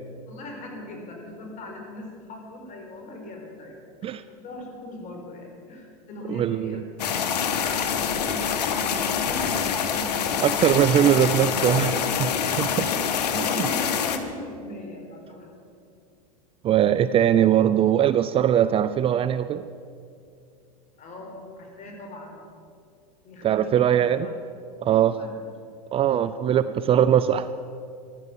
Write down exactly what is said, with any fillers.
والله حلو جدا، الباب بتاع الاتنين الصحاب دول، ايوه والله جامد، ايوه. بس انا ما شفتوش برضه يعني. بس الاغنيه وال جميله. اكتر من الفيلم ذات نفسه. الاغنيه بتاعت الراجل. وايه تاني برضه؟ وائل جسار تعرفي له اغاني او كده؟ اه عارفاه طبعا. تعرفي له يخليك اي اغاني؟ اه. اه. اه، ملف صارنا صح.